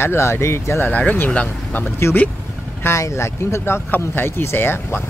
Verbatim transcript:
trả lời đi trả lời lại rất nhiều lần mà mình chưa biết. Hai là kiến thức đó không thể chia sẻ hoặc